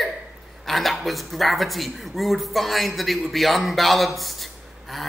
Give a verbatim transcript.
and that was gravity. We would find that it would be unbalanced.